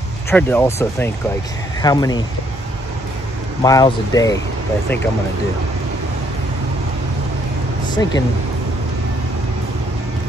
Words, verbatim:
tried to also think like how many miles a day that I think I'm gonna do. I was thinking